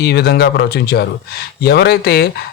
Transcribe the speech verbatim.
ఈ విధంగా ప్రవచించారు. ఎవరైతే